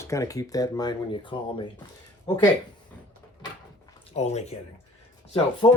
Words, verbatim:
Just kind of keep that in mind when you call me. Okay. Only kidding. So, full